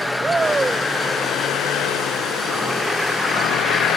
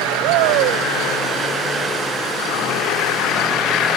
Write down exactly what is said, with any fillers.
(no speech)